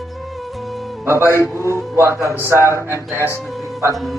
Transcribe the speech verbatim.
Bapak Ibu keluarga besar M T S Negeri empat